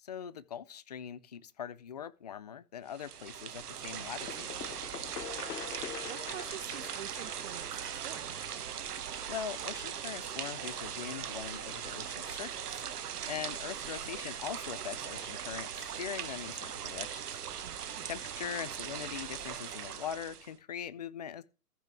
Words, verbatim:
So the Gulf Stream keeps part of Europe warmer than other places at the same latitude. What causes these ocean currents to form? Well, ocean currents form due to wind blowing over the ocean's surface, and Earth's rotation also affects ocean currents, steering them in certain directions. Hmm. Temperature and salinity differences in the water can create movement as